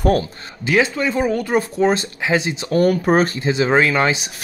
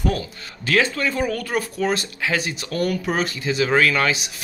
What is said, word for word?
phone. The S twenty-four Ultra, of course, has its own perks. It has a very nice